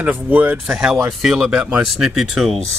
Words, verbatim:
of word for how I feel about my snippy tools.